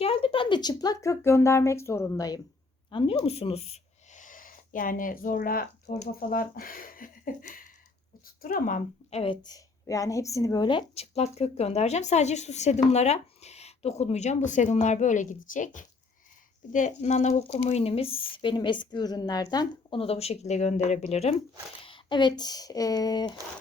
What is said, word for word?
geldi. Ben de çıplak kök göndermek zorundayım. Anlıyor musunuz? Yani zorla torba falan tutturamam. Evet. Yani hepsini böyle çıplak kök göndereceğim. Sadece şu sedumlara dokunmayacağım. Bu sedumlar böyle gidecek. Bir de Nana Hukumuinimiz benim eski ürünlerden. Onu da bu şekilde gönderebilirim. Evet. E,